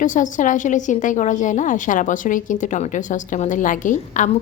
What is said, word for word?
Tomato sauce ছাড়া আসলে চিন্তাই করা যায় না, আর সারা বছরেই কিন্তু টমেটো সসটা আমাদের লাগেই। আম্মু